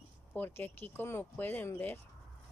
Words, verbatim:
porque aquí, como pueden ver,